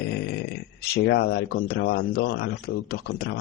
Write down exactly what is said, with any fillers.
eh, llegada al contrabando, a los productos contrabandeados.